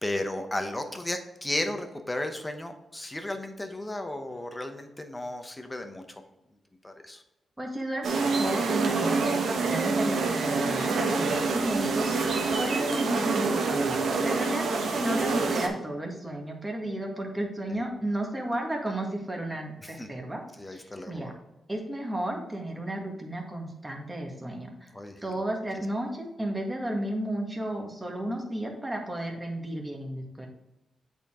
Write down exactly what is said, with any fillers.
pero al otro día quiero recuperar el sueño, ¿sí realmente ayuda o realmente no sirve de mucho intentar eso? Pues si duermes bien y mantienes ciertos niveles de recuperación fisiológica y médicos, puedes seguir bien solo. La realidad es que no recuperas todo el sueño perdido porque el sueño no se guarda como si fuera una reserva. Sí, ahí está el error. Mira, es mejor tener una rutina constante de sueño Oye, todas las noches en vez de dormir mucho solo unos días para poder rendir bien en la escuela.